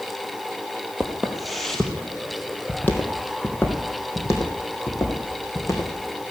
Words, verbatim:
(no speech)